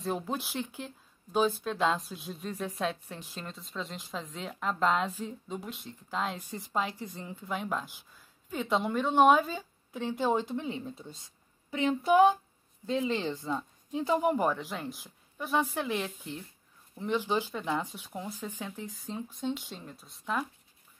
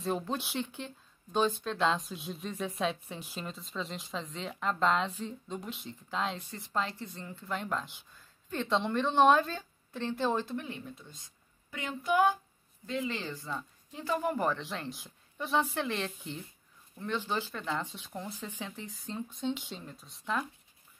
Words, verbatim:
fazer o boutique, dois pedaços de dezessete centímetros para a gente fazer a base do boutique, tá? Esse spikezinho que vai embaixo. Fita número nove, trinta e oito milímetros. Printou? Beleza. Então, vamos embora, gente. Eu já selei aqui os meus dois pedaços com sessenta e cinco centímetros, tá?